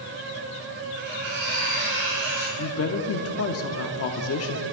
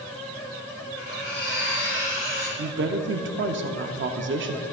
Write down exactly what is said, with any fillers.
You better think twice on that proposition.